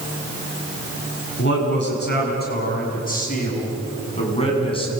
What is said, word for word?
Blood was its avatar and its seal, the redness